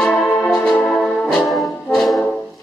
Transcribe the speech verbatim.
(no speech)